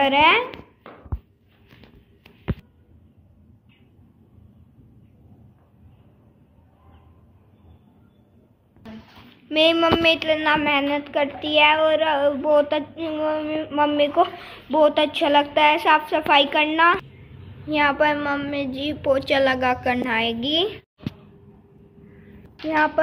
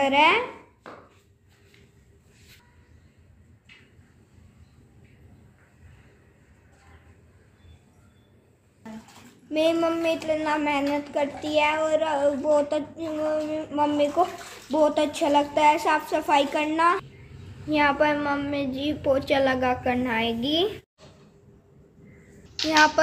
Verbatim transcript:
है मेरी मम्मी इतना मेहनत करती है और बहुत मम्मी को बहुत अच्छा लगता है साफ सफाई करना। यहाँ पर मम्मी जी पोछा लगा कर नहाएगी। यहाँ पर